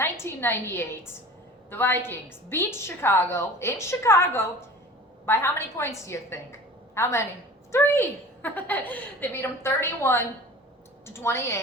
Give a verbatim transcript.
nineteen ninety-eight, the Vikings beat Chicago in Chicago by how many points do you think? How many? Three! They beat them thirty-one to twenty-eight.